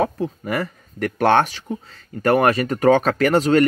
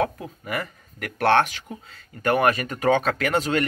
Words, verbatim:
copo, né, de plástico. Então a gente troca apenas o